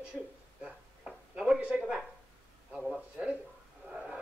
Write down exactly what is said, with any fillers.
Truth. Yeah. Now, what do you say to that? I will not say anything.